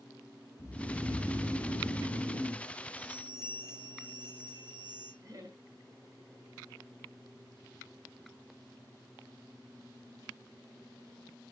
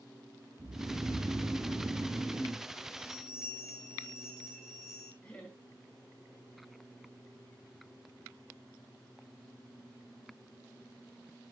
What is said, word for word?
(no speech)